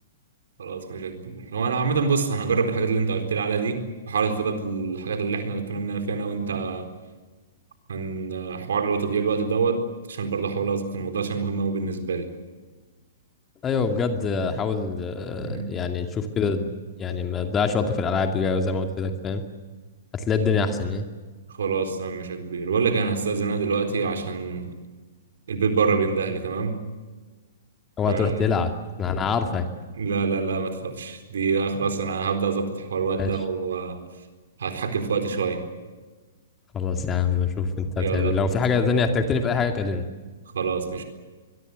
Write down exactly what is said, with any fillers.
خلاص ماشي يا كبير. هو انا عامه بص، انا هجرب الحاجات اللي انت قلت لي عليها دي، واحاول ازود الحاجات اللي احنا اتكلمنا فيها انا وانت عن حوار تضييع الوقت دوت، عشان برضه احاول اظبط الموضوع عشان مهم قوي بالنسبه لي. ايوه بجد، حاول آه، يعني نشوف كده، يعني ما تضيعش وقتك في الالعاب دي زي ما قلت لك، فاهم؟ هتلاقي الدنيا احسن يعني. خلاص تمام ماشي يا كبير. بقول لك انا هستأذن أنا دلوقتي عشان البيت بره بيندهلي، تمام؟ اوعى تروح انا تلعب، انا عارفك. لا لا لا ما تخافش، دي خلاص انا هبدأ اظبط حوار الوقت ده ماشي. وهتحكم في وقتي شويه. خلاص يا عم، شوف انت هتعمل، يلا لو في حاجه تانية احتجتني في اي حاجه كلمني. خلاص ماشي.